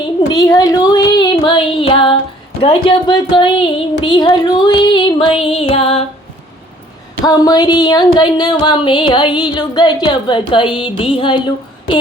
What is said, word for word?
दिहलु ए मैया गजब कई दिहलु ए मैया हमारी आंगनवा में आइलु गजब कई दिहलु